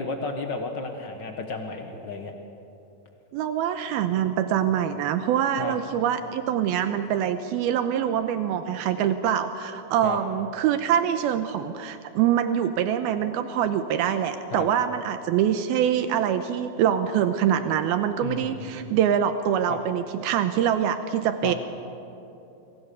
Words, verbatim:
ว่าตอนนี้แบบว่ากำลังหางานประจำใหม่อยู่อะไรเงี้ยเราว่าหางานประจำใหม่นะเพราะว่าเราคิดว่าไอ้ตรงเนี้ยมันเป็นอะไรที่เราไม่รู้ว่าเบนมองคล้ายๆกันหรือเปล่าเอ่อคือถ้าในเชิงของมันอยู่ไปได้ไหมมันก็พออยู่ไปได้แหละแต่ว่ามันอาจจะไม่ใช่อะไรที่ long term ขนาดนั้นแล้วมันก็ไม่ได้ develop ตัวเราไปในทิศทางที่เราอยากที่จะเป็น